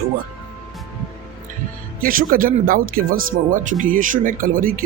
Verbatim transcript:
हुआ। यीशु का जन्म दाऊद के वंश में हुआ, चूँकि यीशु ने कलवरी